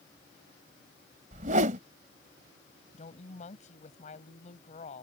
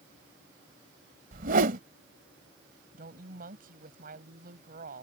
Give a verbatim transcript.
Don't you monkey with my Lulu girl.